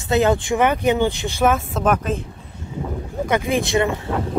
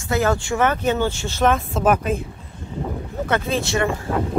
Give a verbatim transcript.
Стоял чувак, я ночью шла с собакой, ну как вечером,